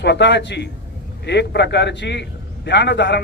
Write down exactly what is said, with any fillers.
स्वतःची एक प्रकारची ध्यानधारणा